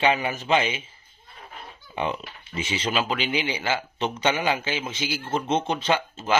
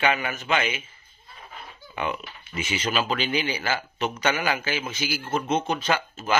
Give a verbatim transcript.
Cannons Bay, oh, decision man po ni Nini na tugta na lang kay magsigig gukod-gukod sa